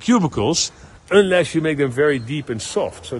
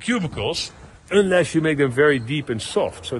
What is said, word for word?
cubicles unless you make them very deep and soft. So